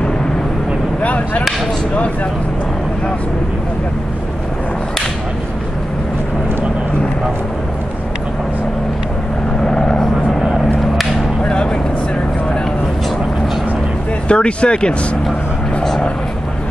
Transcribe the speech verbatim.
Now, I don't know what dogs out of the house where you have got. I've been considering going out on thirty seconds.